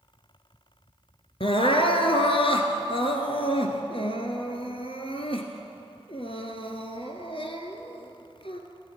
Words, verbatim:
(no speech)